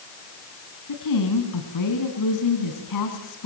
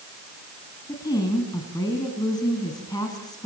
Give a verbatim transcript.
The king, afraid of losing his cast